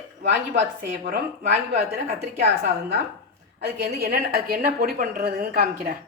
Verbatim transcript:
வாங்கிபாத்து செய்ய போகிறோம். வாங்கிபாத்தில் கத்திரிக்காய் சாதம் தான். அதுக்கு வந்து என்னென்ன அதுக்கு என்ன பொடி பண்ணுறதுன்னு காமிக்கிறேன்.